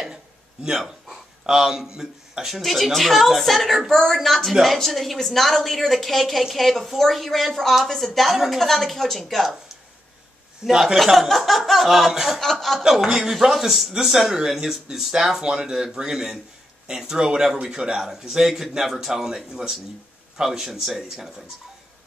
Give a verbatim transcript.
No. Um, I shouldn't Did you tell Senator Byrd not to no. mention that he was not a leader of the K K K before he ran for office? Did that ever come down to coaching? Go. No. Not going to comment. um, no, we, we brought this, this senator in. His, his staff wanted to bring him in and throw whatever we could at him because they could never tell him that, listen, you probably shouldn't say these kind of things.